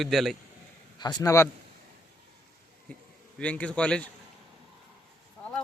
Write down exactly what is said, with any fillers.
Vidyalaya Hasanabad Venkatesh college